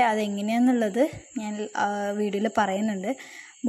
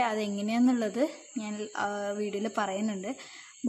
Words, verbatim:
അതെങ്ങനെയാണെന്നുള്ളത് ഞാൻ വീഡിയോയിൽ പറയുന്നുണ്ട്.